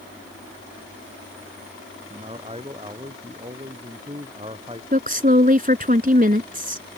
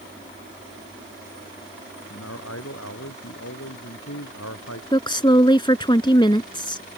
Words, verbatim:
Cook slowly for twenty minutes.